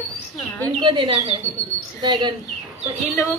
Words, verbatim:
इनको देना है बैगन, तो इन लोगों